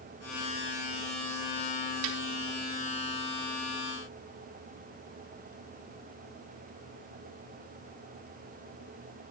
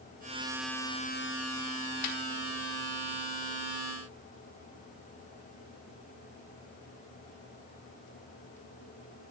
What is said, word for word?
(no speech)